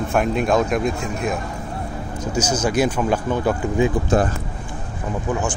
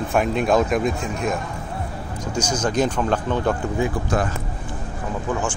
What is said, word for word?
finding out everything here. So this is again from Lucknow, Doctor Vivek Gupta from Apollo Hospital.